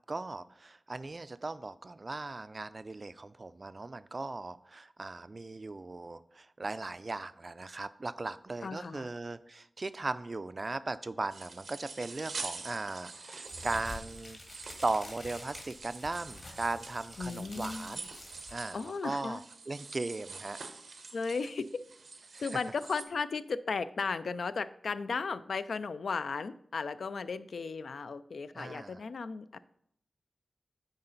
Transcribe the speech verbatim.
ก็อันนี้อาจจะต้องบอกก่อนว่างานอดิเรกของผมอะเนาะมันก็อ่ามีอยู่หลายๆอย่างแหละนะครับหลักๆเลยก็คือะอที่ทำอยู่ณปัจจุบันน่ะมันก็จะเป็นเรื่องของอ่าการต่อ model พลาสติก Gundam การอืทำขนมหวามนอาอ๋อแล้วก็เหรอคะเล่นเกมครับ เฮ้ยคือมันก็ค่อนข้างที่จะแตกต่างกันเนาะจากกันดั้มไปขนมหวานอ่าแล้วก็มาเล่นเกมอาโอเคค่ะอาอยากจะแนะนำอ